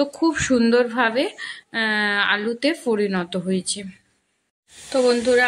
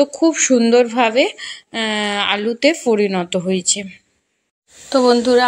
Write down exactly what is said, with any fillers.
তো খুব সুন্দরভাবে আলুতে পরিণত হয়েছে। তো বন্ধুরা